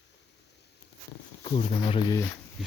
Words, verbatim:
Kurde, może dzieje.